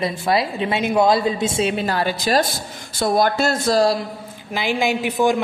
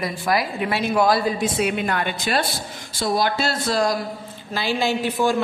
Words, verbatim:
and five. Remaining all will be same in R H S. So what is um, nine ninety-four